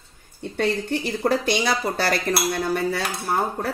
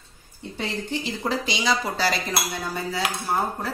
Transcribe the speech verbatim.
இப்போ இதுக்கு இது கூட தேங்காய் போட்டு அரைக்கணுங்க. நம்ம இந்த மாவு கூட